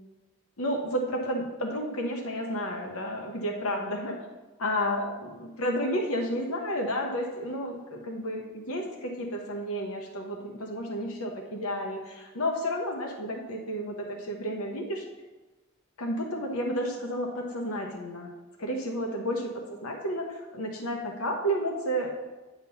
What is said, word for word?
Ну, вот про про подруг, конечно, я знаю, да, где правда. А, м, про других я же не знаю, да. То есть, ну, к как бы есть какие-то сомнения, что вот, возможно, не всё так идеально. Но всё равно, знаешь, когда ты ты вот это всё время видишь, как будто вот, я бы даже сказала, подсознательно. Скорее всего, это больше подсознательно начинает накапливаться.